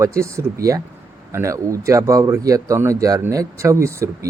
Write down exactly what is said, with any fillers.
પચીસ રૂપિયા અને ઊંચા ભાવ રહ્યા ત્રણ હજાર ને છવ્વીસ રૂપિયા।